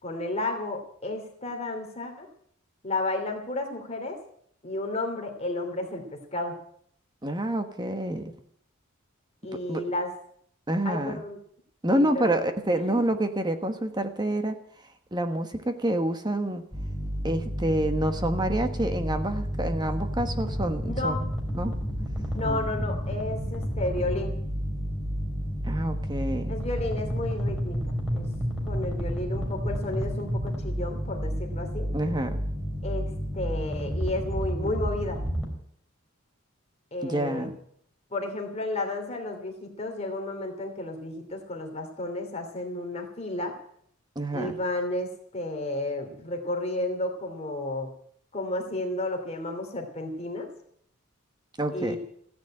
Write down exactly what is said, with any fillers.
con el lago. Esta danza la bailan puras mujeres y un hombre. El hombre es el pescado. Ah, ok. Y B las... Ajá. Ay, no, no, pero este, no, lo que quería consultarte era la música que usan, este, no son mariachi, en ambas, en ambos casos son, son, no, ¿no? No, no, no, es este violín. Ah, ok. Es violín, es muy rítmica. Es con el violín un poco, el sonido es un poco chillón, por decirlo así. Ajá. Este, y es muy, muy movida. Eh, ya. Por ejemplo, en la danza de los viejitos llega un momento en que los viejitos con los bastones hacen una fila. Ajá. Y van este, recorriendo como, como haciendo lo que llamamos serpentinas. Ok. Y